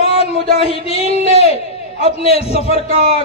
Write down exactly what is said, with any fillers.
मुजाहिदीन ने अपने सफर का